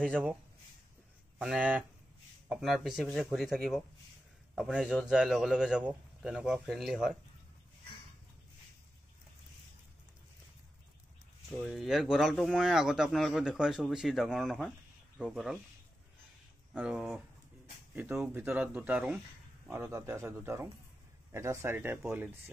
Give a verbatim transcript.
হৈ যাব মানে আপোনাৰ পিছে পিছে ঘূৰি থাকিব আপুনি য'ত যায় লগে লগে যাব তেনেকুৱা ফ্ৰেন্ডলি হয় তো ইয়াৰ গৰালটো মই আগতে আপোনালোকক দেখাইছো বেছি ডাঙৰ নহয় ৰ গৰাল আৰু এটো ভিতৰত দুটা ৰুম আৰু তাতে আছে দুটা ৰুম এটা চাৰিটা পোৱালি দিছে